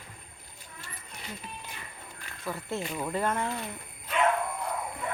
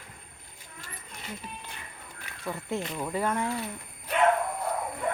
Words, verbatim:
പുറത്ത് റോഡ് കാണാൻ